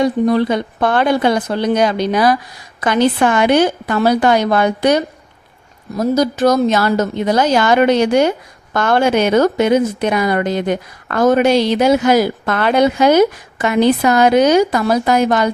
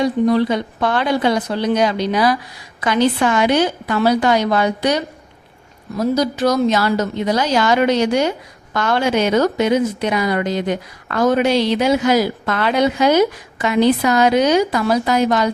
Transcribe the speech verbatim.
நூல்கள் பாடல்களை சொல்லுங்கள் அப்படின்னா கனிசாறு, தமிழ்தாய் வாழ்த்து, முந்துற்றோம் யாண்டும் இதெல்லாம் யாருடையது? பாவலரேறு பெருஞ்சித்திரனாருடையது. அவருடைய இதழ்கள் பாடல்கள், கனிசாறு, தமிழ்தாய் வாழ்த்து,